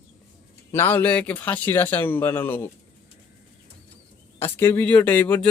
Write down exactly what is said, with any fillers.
না হলে একে ফাঁসির আসামি বানানো হোক। আজকের ভিডিওটা এই পর্যন্ত।